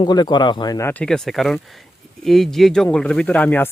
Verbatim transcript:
জঙ্গলে করা হয় না, ঠিক আছে? কারণ এই যে জঙ্গলটার ভিতরে আমি